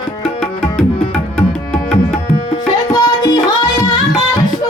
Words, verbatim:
সে যদি হয় আমার